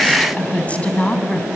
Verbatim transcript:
A good stenographer.